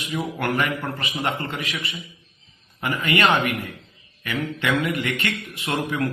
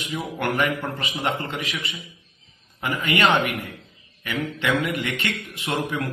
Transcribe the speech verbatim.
વિદ્યાર્થીઓ ઓનલાઈન પણ પ્રશ્ન દાખલ કરી શકશે અને અહીંયા આવીને એમ તેમને લેખિત સ્વરૂપે